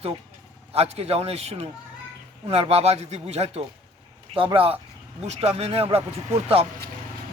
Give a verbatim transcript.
তো আজকে যেমন এসছিল ওনার বাবা যদি বুঝাইতো তো আমরা বুঝটা মেনে আমরা কিছু করতাম,